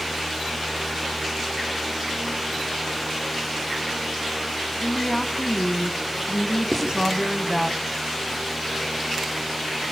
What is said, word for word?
In the afternoon, we eat strawberry wrap